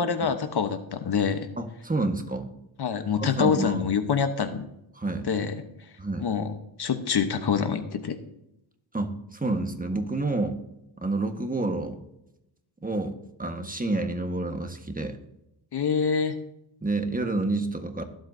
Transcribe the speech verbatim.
あれが高尾だったので、あ、そうなんですか。はい、もう高尾山の横にあったんはい。で、はい。もうしょっちゅう高尾山行ってて。あ、そうなんですね。僕も、あの、ろく号路を、あの、深夜に登るのが好きで、ええで、夜のにじとかから